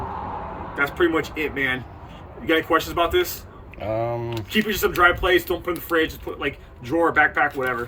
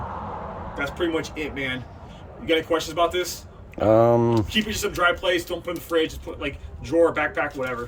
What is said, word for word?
That's pretty much it, man. You got any questions about this? Um, Keep it in some dry place. Don't put it in the fridge. Just put like drawer, backpack, whatever.